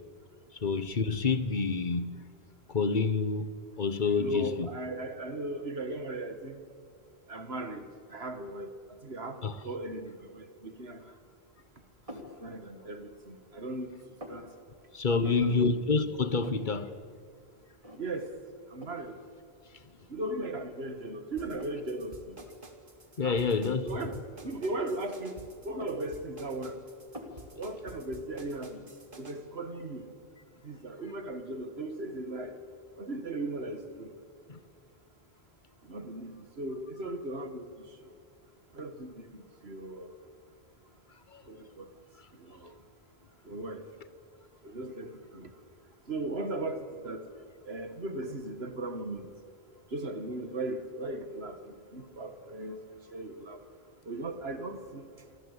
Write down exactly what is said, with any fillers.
So she received the calling also gist. No, I, I, I don't know if I get married. I think I'm married. I have a wife. I think I have to Ah, call anything by my beginning and time and everything. I don't need to start so you, you abandoning. just cut off with her. Yes, I'm married. You know, women can be very jealous. Women are very jealous. Yeah, Now, yeah, that's the wife, true. if the wife will ask you, what kind of bestie is that one? What kind of bestie are you having? If it's calling you, this, that. Women can be jealous. They will say it's a lie. But they tell a woman that it's true. You not believe it. So, it's only to have this issue. That's to give it to your, what do you call it, your, your wife. So just let it go. So what about it is that uh, people perceive a temporal moment, just at the moment, why it, why it lasts, you meet our friends, share your laugh. But you not, I don't see,